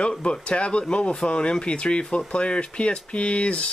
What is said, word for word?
Notebook, tablet, mobile phone, M P three players, P S Ps,